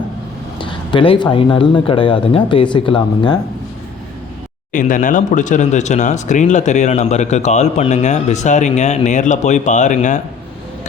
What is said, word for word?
விலை ஃபைனல்னு கிடையாதுங்க, பேசிக்கலாமுங்க. இந்த நிலம் பிடிச்சிருந்துச்சுன்னா ஸ்க்ரீனில் தெரிகிற நம்பருக்கு கால் பண்ணுங்கள், விசாரிங்க, நேரில் போய் பாருங்கள்.